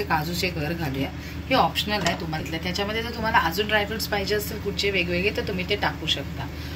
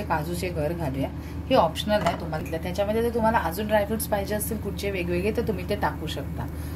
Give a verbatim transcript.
काजूचे घर घालूया. हे ऑप्शनल आहे तुम्हाला. त्याच्यामध्ये जर तुम्हाला अजून ड्रायफ्रुट्स पाहिजे असतील कुठचे वेगवेगळे तर तुम्ही ते टाकू शकता.